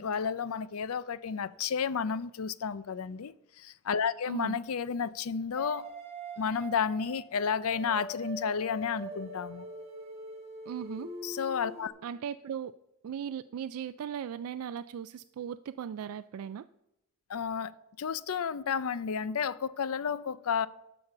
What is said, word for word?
వాళ్ళలో మనకి ఏదో ఒకటి నచ్చే మనం చూస్తాం కదండీ! అలాగే హ్మ్. మనకి ఏది నచ్చిందో మనం దాన్ని ఎలాగైనా ఆచరించాలి అనే అనుకుంటాము. హుహు. సో, అలా అంటే ఇప్పుడు మీల్ మీ జీవితంలో ఎవరినైనా అలా చూసి స్ఫూర్తి పొందారా ఎప్పుడైనా? ఆహ్, చూస్తూ ఉంటామండి. అంటే ఒక్కొక్కళ్ళలో ఒక్కొక్క